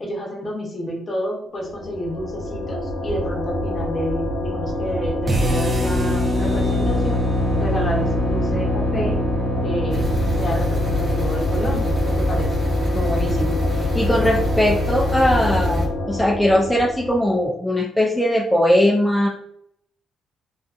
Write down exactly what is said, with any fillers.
ellos hacen domicilio y todo, puedes conseguir dulcecitos y de pronto al final de, digamos que de, de toda la representación, regalarles un dulce de café que sea representativo de Colombia. ¿Qué te parece? Muy buenísimo. Y con respecto a, o sea, quiero hacer así como una especie de poema